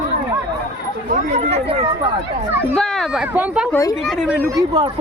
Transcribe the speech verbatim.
বাবা পম্পা কই লুকি